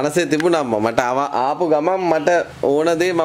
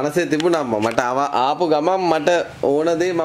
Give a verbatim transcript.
අනසේ තිබුණා මට ආපු ගමන් මට ඕන දේ